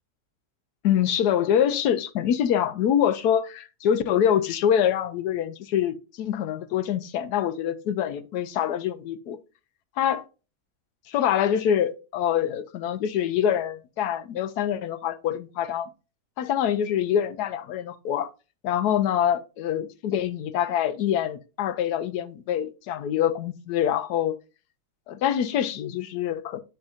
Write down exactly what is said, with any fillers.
嗯，是的，我觉得是肯定是这样。如果说九九六只是为了让一个人就是尽可能的多挣钱，那我觉得资本也不会傻到这种地步。他说白了就是呃，可能就是一个人干没有三个人的话活这么夸张，他相当于就是一个人干两个人的活儿，然后呢，呃，付给你大概一点二倍到一点五倍这样的一个工资，然后呃，但是确实就是可。